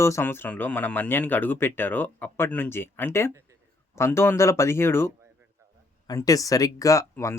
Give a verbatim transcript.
సంవత్సరంలో మన మన్యానికి అడుగుపెట్టారో అప్పటి నుంచి, అంటే పంతొమ్మిది వందల పదిహేడు అంటే సరిగ్గా వంద